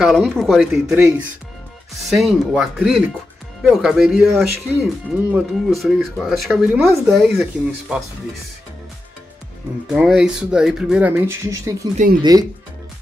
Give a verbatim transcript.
escala um por quarenta e três sem o acrílico, meu, caberia, acho que uma, duas, três, quatro, acho que caberia umas dez aqui num espaço desse. Então é isso daí. Primeiramente a gente tem que entender